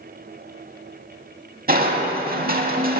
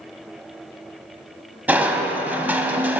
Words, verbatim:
(no speech)